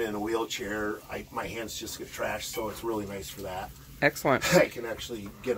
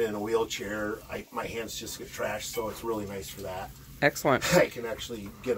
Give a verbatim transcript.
in a wheelchair, I, my hands just get trashed, so it's really nice for that. Excellent. I can actually get